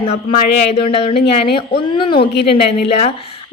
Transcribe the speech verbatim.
അപ്പോൾ മഴ ആയതുകൊണ്ട് അതുകൊണ്ട് ഞാൻ ഒന്നും നോക്കിയിട്ടുണ്ടായിരുന്നില്ല.